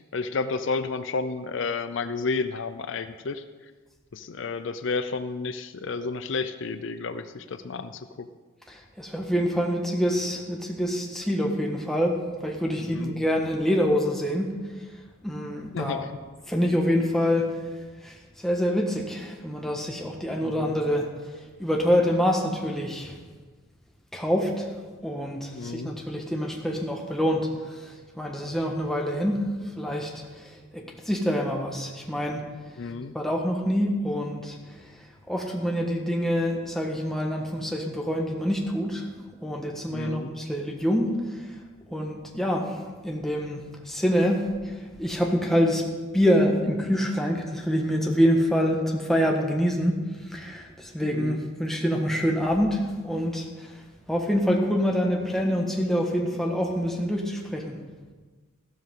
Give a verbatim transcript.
Weil ich glaube, das sollte man schon äh, mal gesehen haben eigentlich. Das, äh, das wäre schon nicht äh, so eine schlechte Idee, glaube ich, sich das mal anzugucken. Das wäre auf jeden Fall ein witziges, witziges Ziel auf jeden Fall, weil ich würde dich liebend gerne in Lederhose sehen. Da finde ich auf jeden Fall sehr, sehr witzig, wenn man das sich auch die ein oder andere überteuerte Maß natürlich kauft und mhm. sich natürlich dementsprechend auch belohnt. Ich meine, das ist ja noch eine Weile hin, vielleicht ergibt sich da ja mal was. Ich meine, mhm. ich war da auch noch nie und oft tut man ja die Dinge, sage ich mal, in Anführungszeichen bereuen, die man nicht tut. Und jetzt sind wir ja noch ein bisschen jung. Und ja, in dem Sinne, ich habe ein kaltes Bier im Kühlschrank. Das will ich mir jetzt auf jeden Fall zum Feierabend genießen. Deswegen wünsche ich dir noch einen schönen Abend. Und war auf jeden Fall cool, mal deine Pläne und Ziele auf jeden Fall auch ein bisschen durchzusprechen.